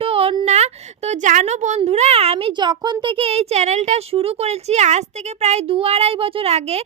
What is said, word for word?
ওড়না। তো জানো বন্ধুরা, আমি যখন থেকে এই চ্যানেলটা শুরু করেছি আজ থেকে প্রায় দু আড়াই বছর আগে,